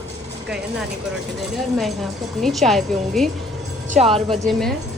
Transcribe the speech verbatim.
गए नानी को रोटी देने और मैं यहाँ पे अपनी चाय पीऊँगी। चार बजे मैं